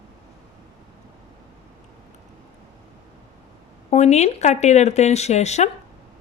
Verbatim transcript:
onion cut ചെയ്തെടുത്തതിന് ശേഷം